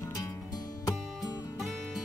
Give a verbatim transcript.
(no speech)